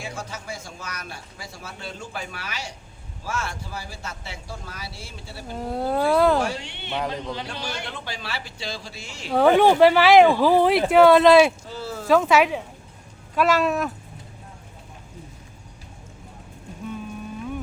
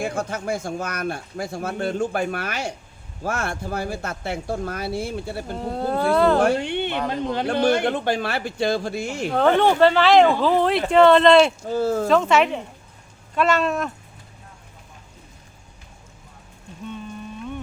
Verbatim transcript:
เขาทักแม่สังวานอ่ะแม่สังวานเดินรูปใบไม้ว่าทำไมไม่ตัดแต่งต้นไม้นี้มันจะได้เป็นพุ่มๆสวยๆมันเหมือนแล้วมือกับรูปใบไม้ไปเจอพอดีเออรูปใบไม้โอ้โหเจอเลยสงสัยกำลัง